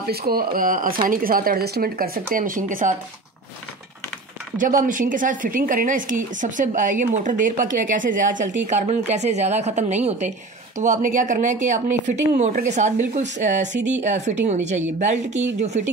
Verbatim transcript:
आप इसको आसानी के साथ एडजस्टमेंट कर सकते हैं मशीन के साथ। जब आप मशीन के साथ फिटिंग करें ना इसकी, सबसे ये मोटर देर पर कैसे ज़्यादा चलती है, कार्बन कैसे ज़्यादा ख़त्म नहीं होते, तो वो आपने क्या करना है कि अपनी फिटिंग मोटर के साथ बिल्कुल सीधी फिटिंग होनी चाहिए। बेल्ट की जो फिटिंग